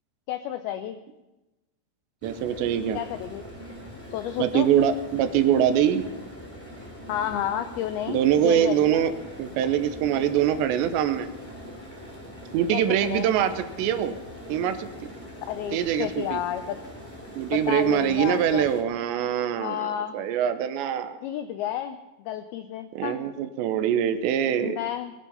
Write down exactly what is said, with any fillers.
कैसे बचाएगी? कैसे बचाएगी क्या? क्या करेगी? सोचो बत्ती सोचो। को उड़ा बत्ती को उड़ा देगी। हाँ हाँ, क्यों नहीं, दोनों को यही एक करेगी। दोनों पहले किसको मारी, दोनों खड़े ना सामने। स्कूटी की कैसे ब्रेक भी तो करेगी? मार सकती है वो, नहीं मार सकती? अरे तेज है क्या शिट स्कूटी? यार, बत, स्कूटी की बता ब्रेक नहीं रही मारेगी मैं ना आपको। पहले वो, हाँ हाँ, सही बात है ना। जीत गए गलती से, हाँ। ऐसे थोड़ी बेटे। मैं